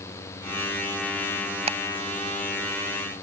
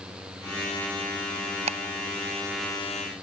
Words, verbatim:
(no speech)